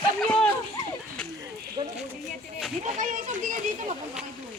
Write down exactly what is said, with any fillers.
Dito kayo, isang tingin dito, mapunta kayo doon.